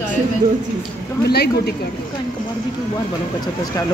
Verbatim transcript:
मिलाई गोटी कर बार भी बार बनों का छत्तीस